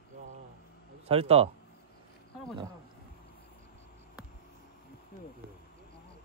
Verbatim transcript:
잘했다. 할아버지.